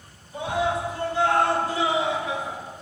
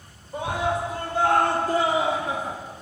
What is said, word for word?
(no speech)